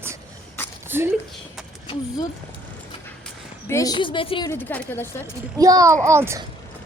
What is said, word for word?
İlk uzun beş yüz metre yürüdük arkadaşlar. İlk ya alt.